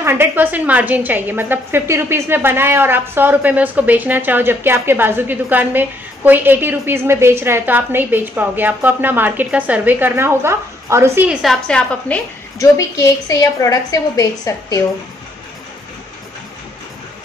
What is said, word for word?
Hundred percent margin चाहिए, मतलब fifty rupees में बना है और आप सौ रुपए में उसको बेचना चाहो, जबकि आपके बाजू की दुकान में कोई एटी रुपीज में बेच रहा है, तो आप नहीं बेच पाओगे। आपको अपना मार्केट का सर्वे करना होगा और उसी हिसाब से आप अपने जो भी केक्स है या प्रोडक्ट्स है वो बेच सकते हो।